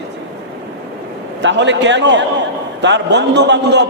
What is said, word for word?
তাহলে কেন তার বন্ধু বান্ধব